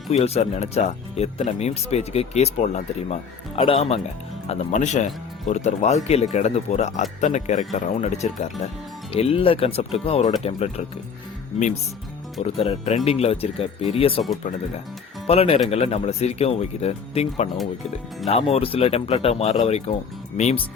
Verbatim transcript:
புயல் சார் நினைச்சா எத்தனை மீம்ஸ் பேஜுக்கு கேஸ் போடலாம் தெரியுமா? அட ஆமாங்க, அந்த மனுஷன் ஒருத்தர் வாழ்க்கையில கிடந்து போற அத்தனை கேரக்டர் அவன் நடிச்சிருக்காருல. எல்லா கன்செப்டுக்கும் அவரோட டெம்ப்ளேட் இருக்கு. மீம்ஸ் ஒருத்தரை ட்ரெண்டிங்ல வச்சிருக்க பெரிய சப்போர்ட் பண்ணுதுங்க. பல நேரங்களில் நம்மளை சிரிக்கவும் வைக்குது, திங்க் பண்ணவும் வைக்குது. நாம ஒரு சில டெம்ப்ளேட்டா மாறுற வரைக்கும் மீம்ஸ்